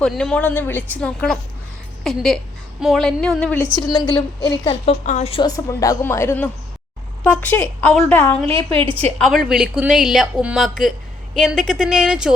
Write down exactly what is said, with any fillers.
പൊന്നുമോളൊന്ന് വിളിച്ചു നോക്കണം. എൻ്റെ മോൾ എന്നെ ഒന്ന് വിളിച്ചിരുന്നെങ്കിലും എനിക്കല്പം ആശ്വാസമുണ്ടാകുമായിരുന്നു. പക്ഷേ അവളുടെ ആങ്ങളയെ പേടിച്ച് അവൾ വിളിക്കുന്നേയില്ല ഉമ്മാക്ക്. എന്തൊക്കെ തന്നെയായിരുന്നു